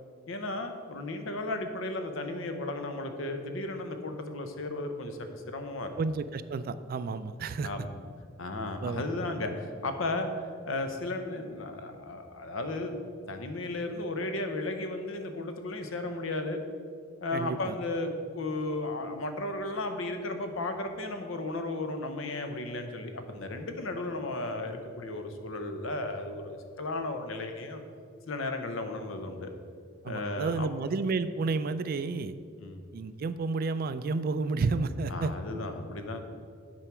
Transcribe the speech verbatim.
ஏன்னா, ஒரு நீண்ட கால அடிப்படையில அந்த தனிமைய பழகுனவங்களுக்கு, திடீரென அந்த கூட்டத்துக்குள்ள சேர்வது கொஞ்சம் சற்று சிரமமா இருக்கும். கொஞ்சம் கஷ்டம் தான். ஆமாமா. ஆமா. ஆ அதுதாங்க. அப்ப அ சில அ அதாவது தனிமையிலேருந்து ஒரேடியா விலகி வந்து இந்த கூட்டத்துக்குள்ளேயும் சேர முடியாது. அ அப்ப கண்டிப்பா. அந்த கு மற்றவர்கள்லாம் அப்படி இருக்கிறப்ப பார்க்குறப்பயே நமக்கு ஒரு உணர்வு வரும். நம்ம ஏன் அப்படி இல்லன்னு சொல்லி. அப்ப இந்த ரெண்டுக்கும் நடுவுல நம்ம இருக்கக்கூடிய ஒரு சூழல்ல, அது ஒரு சிக்கலான ஒரு நிலையிலயும் சில நேரங்கள்ல உணர்ந்தது உண்டு. ஆமா. அ அதாவது இந்த அப்போ மதில் மேல் பூனை மாதிரி, ம். இங்கேயும் போ முடியாம, அங்கேயும் போக முடியாம. ஆ அதுதான். அப்படிதான்.